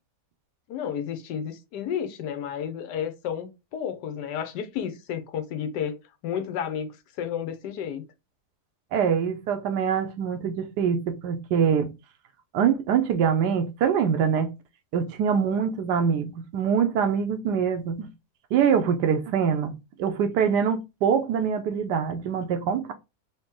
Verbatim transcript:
Não, existir exis existe, né, mas, eh, são poucos, né. Eu acho difícil você conseguir ter muitos amigos que sejam desse jeito. É, isso eu também acho muito difícil, porque an antigamente você lembra, né, eu tinha muitos amigos, muitos amigos mesmo. E aí eu fui crescendo, eu fui perdendo um pouco da minha habilidade de manter contato.